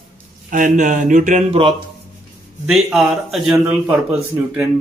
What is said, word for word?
and uh, nutrient broth. They are a general purpose nutrient